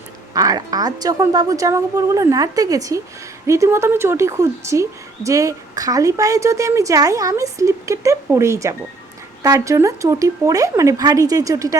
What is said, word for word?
আর আজ যখন বাবুর জামাকাপড়গুলো নাড়তে গেছি, রীতিমতো আমি চটি খুঁজছি যে খালি পায়ে যদি আমি যাই আমি স্লিপ কেটে পরেই যাব। তার জন্য চটি পরে, মানে ভারী যে চটিটা